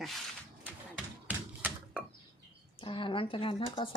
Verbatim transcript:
หลังจากนั้นเราก็